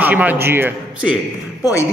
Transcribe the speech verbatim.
Magie. Sì, poi